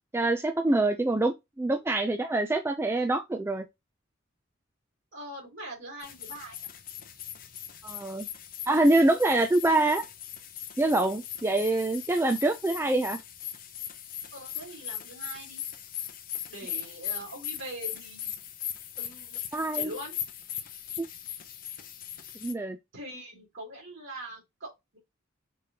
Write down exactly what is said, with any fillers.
Cho sếp bất ngờ chứ còn đúng đúng ngày thì chắc là sếp có thể đoán được rồi. Ờ, đúng ngày là thứ Hai hay thứ Ba anh ạ? Ờ, à, hình như đúng ngày là thứ Ba á, nhớ lộn. Vậy chắc làm trước thứ Hai hả? Ờ, thế thì làm thứ Hai đi. Để uh, ông đi về thì ừ, để luôn. Cũng được. Thì có nghĩa là cậu